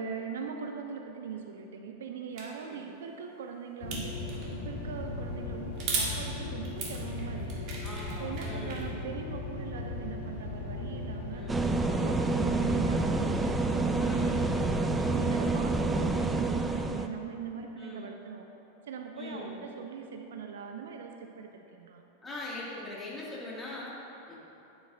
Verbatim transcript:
நம்ம குடும்பத்தில பத்தி நீங்க சொல்லிட்டீங்க. இப்ப நீங்க யாராவது இப்ப இருக்க குழந்தைங்கள வந்து இப்ப இருக்க குழந்தைங்கள வந்து பார்க்கறதுக்கு ரொம்ப சிரமமா இருக்கு. இப்ப என்ன பண்றாங்க, பெரியவங்களும் இல்லாதவங்க என்ன பண்றாங்க, வழி இல்லாம நம்ம இந்த மாரி பிள்ளைகள வளர்த்தணும். சரி நம்ம போய் அவங்ககிட்ட ம். சொல்லி செட் பண்ணலாம். அந்த மாரி ஏதாவது ஸ்டெப் எடுத்திருக்கீங்களா? ஆ எடுத்துருக்கிறேங்க. என்ன சொல்லுவேன்னா, இ